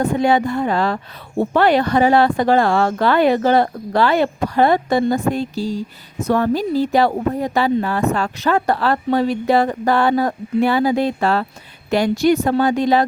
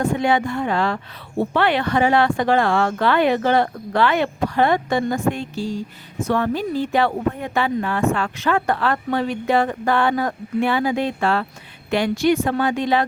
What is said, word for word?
असल्या धारा, उपाय हरला सगळा, गाय गळ गाय फळत नसे की. स्वामींनी त्या उभयतांना साक्षात आत्मविद्यादान ज्ञान देता त्यांची समाधी लाग